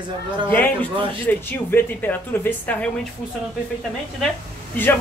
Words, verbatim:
Games, tudo direitinho, ver a temperatura, ver se está realmente funcionando perfeitamente, né? E já